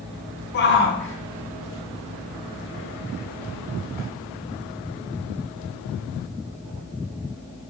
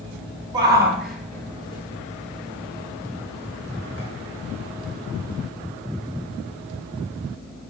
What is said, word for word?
Fuck!